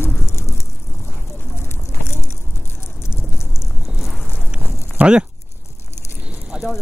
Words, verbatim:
आजा